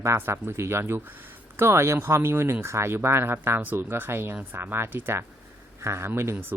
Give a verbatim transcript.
บ้างซับมือถือย้อนยุคก็ยังพอมีมือหนึ่งขายอยู่บ้างนะครับตามศูนย์ก็ใครยังสามารถที่จะหามือหนึ่ง